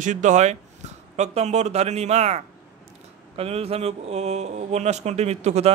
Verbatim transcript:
নিষিদ্ধ হয়। রক্তাম্বর ধারিণী মা কাজী নজরুল ইসলামের উপন্যাস কোনটি? মৃত্যু ক্ষুধা।